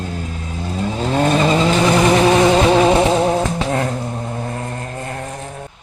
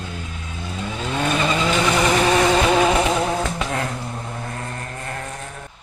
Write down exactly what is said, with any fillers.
(no speech)